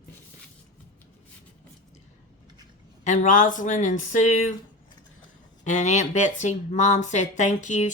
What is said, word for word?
And Rosalind and Sue and Aunt Betsy, Mom said thank you.